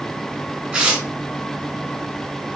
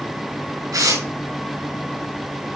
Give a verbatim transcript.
(no speech)